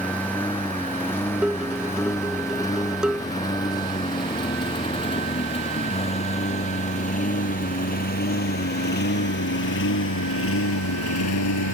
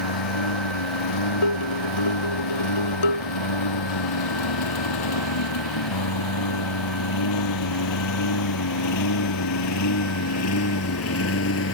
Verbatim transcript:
(no speech)